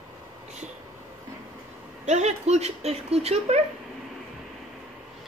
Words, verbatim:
There's a Scooch, a Scooch Trooper?